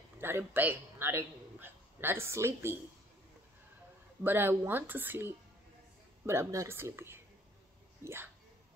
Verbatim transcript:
not in pain, not in, not sleepy. But I want to sleep, but I'm not sleepy. Yeah.